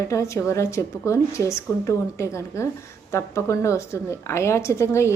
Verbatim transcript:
చివర చెప్పుకొని చేసుకుంటూ ఉంటే కనుక తప్పకుండా వస్తుంది. అయాచితంగా